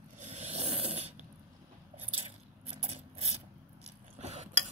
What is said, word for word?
(no speech)